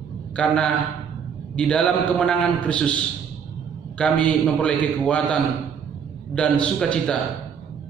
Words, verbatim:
Karena di dalam kemenangan Kristus kami memperoleh kekuatan dan sukacita